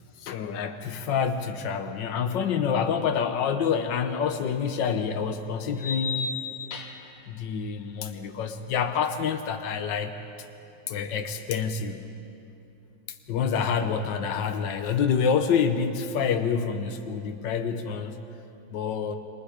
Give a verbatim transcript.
So I prefer to travel. You know, and funny enough, at one point, I- although and also initially I was considering the money because the apartments that I liked were expensive. The ones that had water, that had light, although they were also a bit far away from the school, the private ones, but